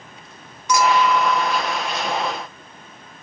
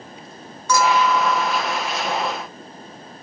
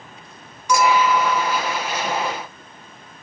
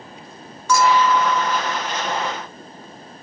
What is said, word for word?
(no speech)